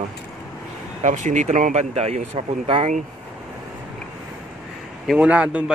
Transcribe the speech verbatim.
Tapos yung dito naman banda, yung sa puntang yung unahan doon